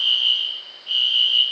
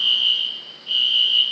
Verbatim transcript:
(no speech)